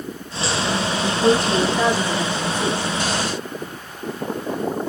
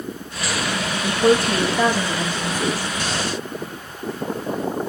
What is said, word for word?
Poi ci aiutate con la